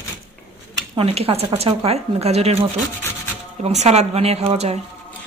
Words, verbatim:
অনেকে কাঁচা কাঁচাও খায়, গাজরের মতো, এবং সালাদ বানিয়ে খাওয়া যায়।